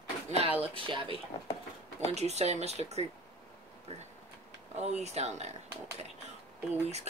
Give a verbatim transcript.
Nah, it looks shabby. Wouldn't you say, Mister Creeper? Oh, he's down there. Okay. Oh, he's